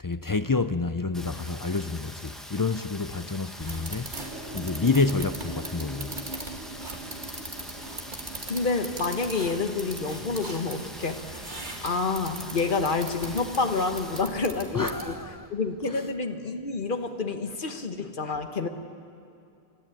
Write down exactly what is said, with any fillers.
되게 대기업이나 이런 데다 가서 알려주는 거지. 이런 식으로 발전할 수 있는데 이제 미래 전략품 같은 거예요. 근데 만약에 얘네들이 역으로 그러면 어떡해? 아, 얘가 날 지금 협박을 하는구나. 그래가지고 걔네들은 이미 이런 것들이 있을 수도 있잖아. 걔네